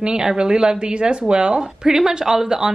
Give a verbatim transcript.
I really love these as well. Pretty much all of the on